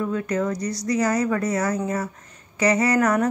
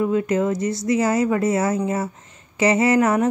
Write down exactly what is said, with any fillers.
ਵਿਟਿਓ ਜਿਸ ਦੀਆਂ ਏ ਵਡਿਆਈਆਂ, ਕਹੇ ਨਾਨਕ